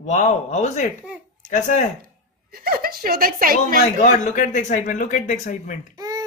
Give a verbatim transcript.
Wow, how is it? कैसा है? Show the excitement. Oh my God, look at the excitement. Look at the excitement.